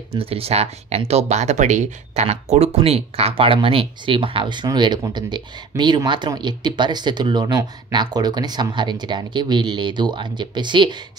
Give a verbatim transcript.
తెలుసా, ఎంతో బాధపడి తన కొడుకుని కాపాడమని శ్రీ మహావిష్ణువును వేడుకుంటుంది. మీరు మాత్రం ఎట్టి పరిస్థితుల్లోనూ నా కొడుకుని సంహరించడానికి వీల్లేదు అని చెప్పేసి